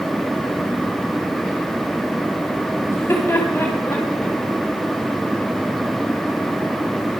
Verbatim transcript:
(no speech)